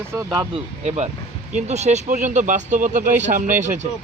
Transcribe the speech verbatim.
দাদু এবার কিন্তু শেষ পর্যন্ত বাস্তবতাটাই সামনে এসেছে।